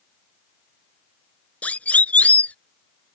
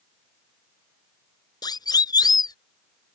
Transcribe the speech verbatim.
(no speech)